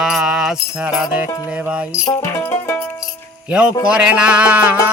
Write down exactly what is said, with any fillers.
ছাড়া দেখলে ভাই কেউ করে না।